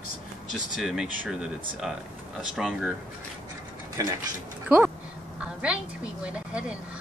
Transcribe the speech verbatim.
just to make sure that it's uh, a stronger connection. Cool. All right, we went ahead and